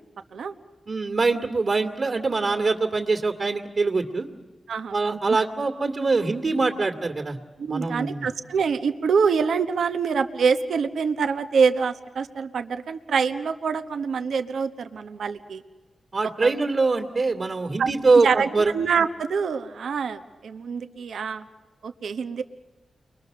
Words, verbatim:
పక్కల? హ్మ్. మా ఇంటి పు మా ఇంట్లో అంటే మా నాన్నగారితో పనిచేసే ఒకాయనకి తెలుగొచ్చు. ఆహా! ఆహ్, అలా కొ కొంచెం హిందీ మాట్లాడతారు కదా! హ్మ్. మనం కానీ కష్టమే. ఇప్పుడు ఇలాంటి వాళ్ళు మీరు ఆ ప్లేస్‌కెళ్ళిపోయిన తర్వాత ఏదో అష్టకష్టాలు పడ్డారు. కానీ ట్రైన్‌లో కూడా కొంతమంది ఎదురవుతారు మనం వాళ్ళకి. ఆ ఒక ట్రైనుల్లో అంటే మనం హిందీతో పక్కకి కొంతవరకు జరగమన్నా అవ్వదు. ఆ! ఏ ముందుకి ఆ! ఓకే. హిందీ